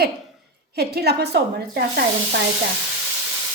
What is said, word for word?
เห็ดเห็ดที่เราผสมมันจะใส่ลงไปจ้ะ